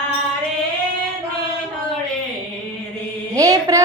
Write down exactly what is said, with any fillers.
हे